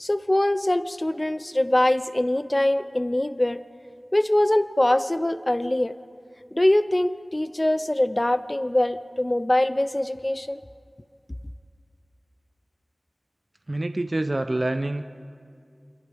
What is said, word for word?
So phones help students revise anytime, anywhere, which wasn't possible earlier. Do you think teachers are adapting well to mobile based education? Many teachers are learning